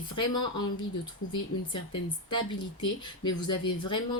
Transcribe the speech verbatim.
vraiment envie de trouver une certaine stabilité, mais vous avez vraiment